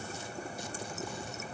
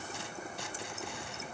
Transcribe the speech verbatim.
(no speech)